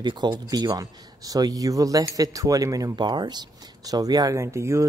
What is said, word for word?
be called B one. So you will left with two aluminum bars. So we are going to use